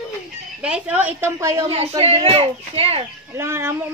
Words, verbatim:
Guys, oh, itong kayo mong kaldero. Share. Share. Wala nga mo